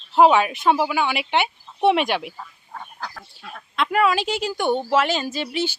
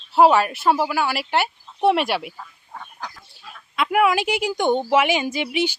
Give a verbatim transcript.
হওয়ার সম্ভাবনা অনেকটাই কমে যাবে। আপনারা অনেকেই কিন্তু বলেন যে বৃষ্টি